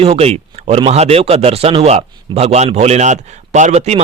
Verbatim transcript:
हो गई और महादेव का दर्शन हुआ। भगवान भोलेनाथ पार्वती